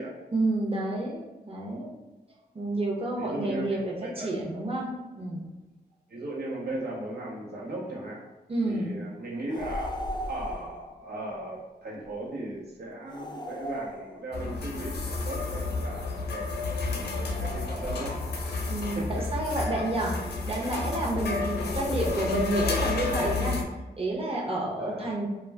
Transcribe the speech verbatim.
Ừm, đấy, đấy. Nhiều cơ Ví hội dụ nghề như nghiệp để phát bây giờ triển, đúng không? Ừm. ví dụ như mà bây giờ muốn làm giám đốc chẳng hạn, Ừm. thì mình nghĩ là ở ở thành phố thì sẽ dễ dàng leo lên chức vị giám đốc hơn ở ở thành phố cái thị xã lớn ấy. Ừm, tại sao như vậy bạn nhỉ? Đáng lẽ là mình quan điểm của mình nghĩ là như vậy nha, ý là ở thành